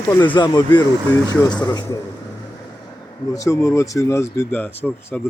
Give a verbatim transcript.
По низам обірвати, нічого страшного. Но в цьому році у нас біда.